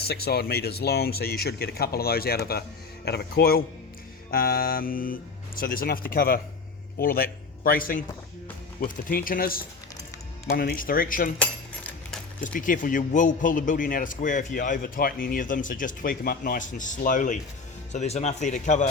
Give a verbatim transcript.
six odd meters long, so you should get a couple of those out of a out of a coil. Um, so there's enough to cover all of that bracing with the tensioners, one in each direction. Just be careful, you will pull the building out of square if you over tighten any of them, so just tweak them up nice and slowly. So there's enough there to cover